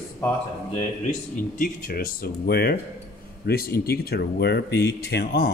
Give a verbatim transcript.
button, the risk indicators will risk indicator will be turned on.